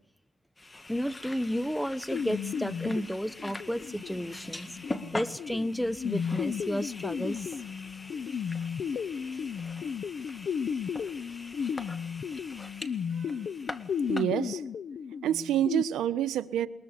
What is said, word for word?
You know, do you also get stuck in those awkward situations where strangers witness your struggles? Yes, and strangers always appear